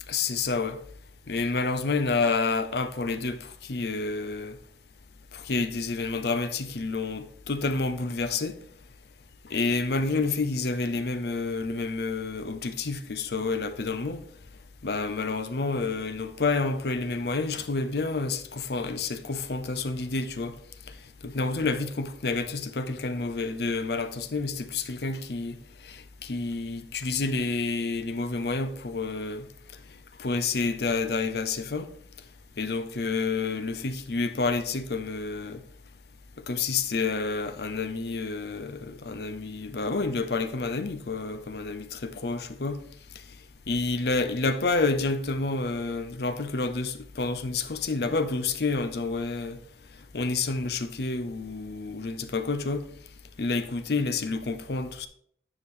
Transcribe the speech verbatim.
C'est ça, ouais. Mais malheureusement, il y en a un pour les deux pour qui, euh, pour qui il y a eu des événements dramatiques qui l'ont totalement bouleversé. Et malgré le fait qu'ils avaient les mêmes, euh, le même euh, objectif, que ce soit ouais, la paix dans le monde, bah, malheureusement, euh, ils n'ont pas employé les mêmes moyens. Je trouvais bien euh, cette, confron- cette confrontation d'idées, tu vois. Donc Naruto, il a vite compris que Nagato, c'était pas quelqu'un de mauvais, de mal intentionné, mais c'était plus quelqu'un qui, qui utilisait les, les mauvais moyens pour, euh, pour essayer d'a- d'arriver à ses fins. Et donc, euh, le fait qu'il lui ait parlé, tu sais, comme, euh, comme si c'était euh, un ami, euh, un ami, bah ouais, il lui a parlé comme un ami, quoi, comme un ami très proche ou quoi. Il a, il l'a pas euh, directement, euh, je me rappelle que lors de, pendant son discours, tu sais, il l'a pas brusqué en disant ouais, on essaie de le choquer ou je ne sais pas quoi, tu vois. Il l'a écouté, il a essayé de le comprendre, tout ça.